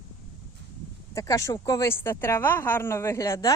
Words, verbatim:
Така шовковиста трава, гарно виглядає.